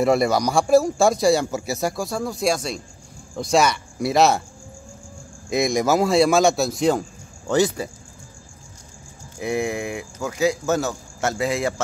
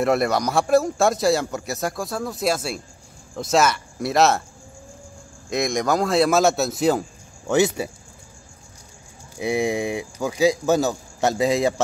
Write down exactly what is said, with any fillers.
Pero le vamos a preguntar, Chayanne, porque esas cosas no se hacen. O sea, mira, eh, le vamos a llamar la atención, ¿oíste? Eh, porque, bueno, tal vez ella...